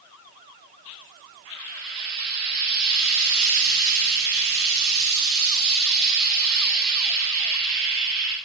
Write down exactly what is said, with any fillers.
(no speech)